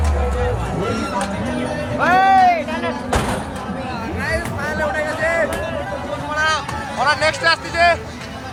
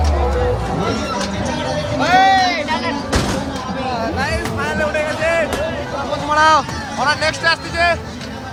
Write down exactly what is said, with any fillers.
ওরা নেক্সট আসতেছে।